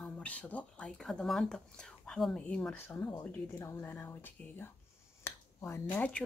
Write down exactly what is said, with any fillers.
marsado like hadda maanta waxba ma ii marsano oo ujeedina umleena wajigayga waa natural